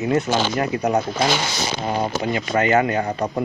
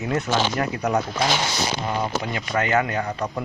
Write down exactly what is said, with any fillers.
Ini selanjutnya kita lakukan uh, penyepraian ya ataupun